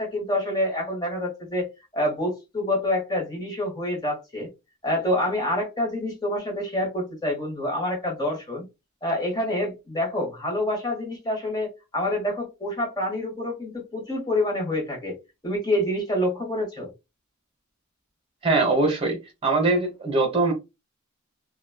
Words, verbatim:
কিন্তু আসলে এখন দেখা যাচ্ছে যে আ বস্তুগত একটা জিনিসও হয়ে যাচ্ছে। আ তো আমি আরেকটা জিনিস তোমার সাথে শেয়ার করতে চাই বন্ধু। আমার একটা দর্শন। আ এখানে দেখো ভালোবাসা জিনিসটা আসলে আমাদের দেখো পোষা প্রাণীর উপরেও কিন্তু প্রচুর পরিমাণে হয়ে থাকে। তুমি কি এই জিনিসটা লক্ষ্য করেছো? হ্যাঁ, অবশ্যই। আমাদের যত